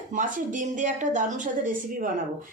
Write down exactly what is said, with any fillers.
মাছের ডিম দিয়ে একটা দারুণ সাথে রেসিপি বানাবো।